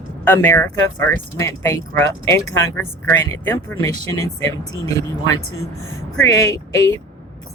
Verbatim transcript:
America first went bankrupt and Congress granted them permission in seventeen eighty-one to create a